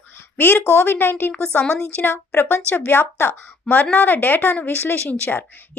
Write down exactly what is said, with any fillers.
వీరు Covid nineteen కు సంబంధించిన ప్రపంచవ్యాప్త మరణాల డేటాను విశ్లేషించారు.